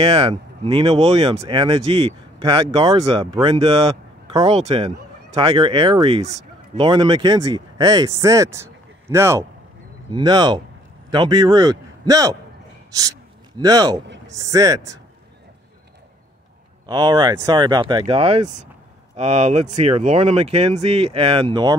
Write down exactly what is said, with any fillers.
and Nina Williams, Anna G, Pat Garza, Brenda Carlton, Tiger Aries, Lorna McKenzie. Hey, sit. No. No. Don't be rude. No. Shh. No. Sit. All right. Sorry about that, guys. Uh, let's see here. Lorna McKenzie and Norma.